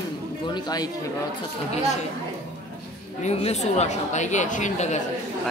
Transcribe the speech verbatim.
მგონი კაი იქნება, როცა გეშე. მე მე სურაშავ, კაიგე, შენ დაგაზე.